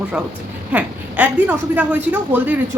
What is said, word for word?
সমস্যা হচ্ছে। হ্যাঁ, একদিন অসুবিধা হয়েছিল হলদির রিচুয়াল